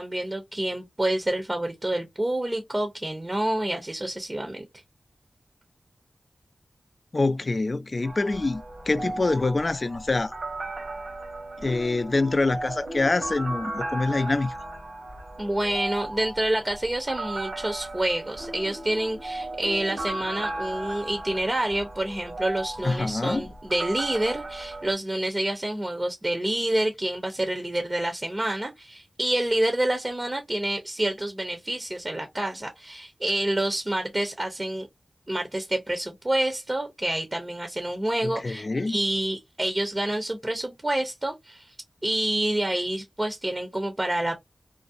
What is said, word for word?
viendo quién puede ser el favorito del público, quién no, y así sucesivamente. Ok, ok, pero ¿y qué tipo de juego hacen? O sea, eh, dentro de la casa que hacen o, o cómo es la dinámica. Bueno, dentro de la casa ellos hacen muchos juegos. Ellos tienen eh, la semana un itinerario. Por ejemplo, los lunes Ajá, son de líder. Los lunes ellos hacen juegos de líder, quién va a ser el líder de la semana. Y el líder de la semana tiene ciertos beneficios en la casa. Eh, los martes hacen martes de presupuesto, que ahí también hacen un juego. ok. Y ellos ganan su presupuesto y de ahí pues tienen como para la